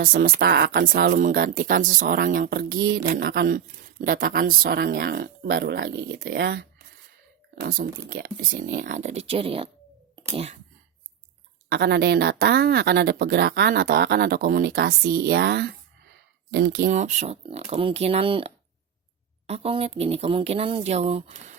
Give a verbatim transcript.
semesta akan selalu menggantikan seseorang yang pergi dan akan mendatangkan seseorang yang baru lagi gitu ya. Langsung tiga di sini ada di Chariot ya. Akan ada yang datang, akan ada pergerakan atau akan ada komunikasi ya. Dan King of Swords, nah, kemungkinan aku ngeliat gini, kemungkinan jauh